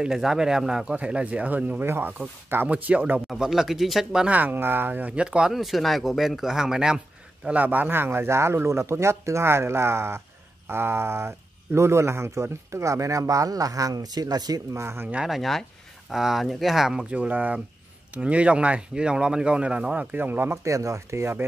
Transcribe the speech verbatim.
Đây là giá bên em là có thể là rẻ hơn với họ có cả một triệu đồng. Vẫn là cái chính sách bán hàng nhất quán xưa nay của bên cửa hàng bên em. Đó là bán hàng là giá luôn luôn là tốt nhất. Thứ hai là à, luôn luôn là hàng chuẩn. Tức là bên em bán là hàng xịn là xịn mà hàng nhái là nhái. À, những cái hàng mặc dù là như dòng này, như dòng loa Mango này là nó là cái dòng loa mắc tiền rồi thì bên